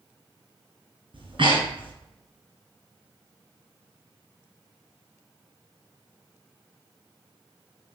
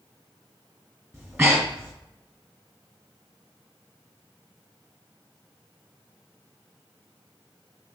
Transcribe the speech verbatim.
(no speech)